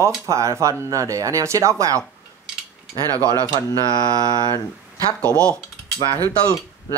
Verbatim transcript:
off phần để anh em siết ốc vào, hay là gọi là phần uh, thắt cổ bô. Và thứ tư